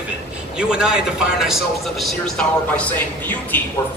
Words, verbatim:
You and I define ourselves to the Sears Tower by saying beauty or